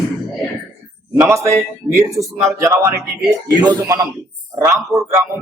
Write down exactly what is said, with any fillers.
నమస్తే, మీరు చూస్తున్నారు జనవాణి టీవీ. ఈ రోజు మనం రాంపూర్ గ్రామం